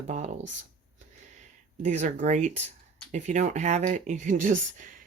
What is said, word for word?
the bottles. These are great. If you don't have it, you can just